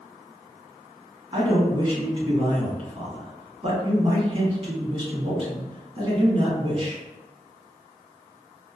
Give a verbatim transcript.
I don't wish you to be violent, Father, but you might hint to Mister Moulton that I do not wish